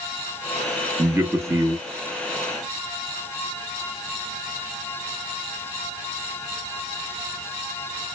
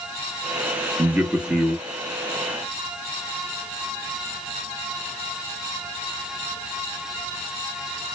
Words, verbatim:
You get the feel.